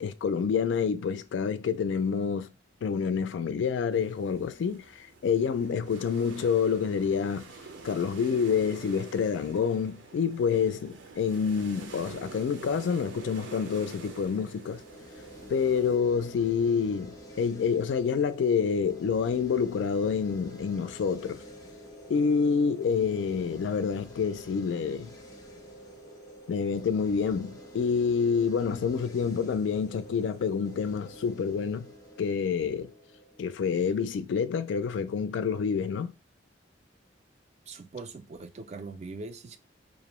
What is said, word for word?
es colombiana y pues cada vez que tenemos reuniones familiares o algo así, ella escucha mucho lo que sería Carlos Vives, Silvestre Dangond y pues en, o sea, acá en mi casa no escuchamos tanto ese tipo de músicas, pero sí, ella, ella- o sea, ella es la que lo ha involucrado en, en nosotros. Y eh, la verdad es que sí, le, le mete muy bien. Y bueno, hace mucho tiempo también Shakira pegó un tema súper bueno que, que fue Bicicleta, creo que fue con Carlos Vives, ¿no? Su- Por supuesto, Carlos Vives.